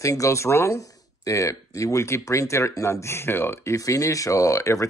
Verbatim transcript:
thing goes wrong, uh, it will keep printing until it finish or everything.